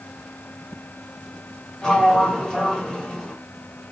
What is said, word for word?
(no speech)